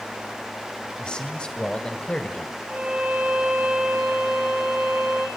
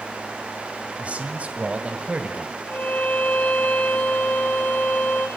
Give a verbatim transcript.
The scene sprawled and cleared again.